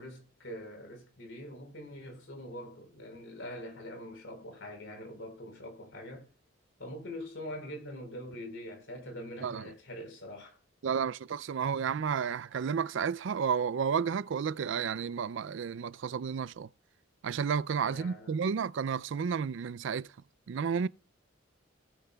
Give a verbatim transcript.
ريسك ريسك كبير، وممكن يخصموا برضه لأن الأهلي حاليا مش أقوى حاجة يعني، وإدارته مش أقوى حاجة. فممكن يخصموا عادي جدا والدوري يضيع، ساعتها دمنا لا احنا اللي لا هيتحرق الصراحة. لا لا، مش هتخصم اهو يا عم، هكلمك ساعتها و- واواجهك واقول لك يعني ما ما ما اتخصم لناش اهو، عشان لو كانوا عايزين يخصموا لنا كانوا يخصموا لنا من من ساعتها، انما هم